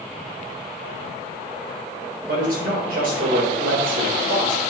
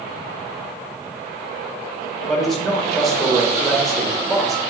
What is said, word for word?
But it's not just a reflexive cost.